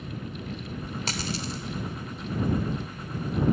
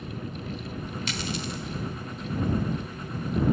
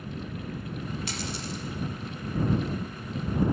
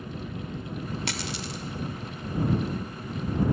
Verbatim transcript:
(no speech)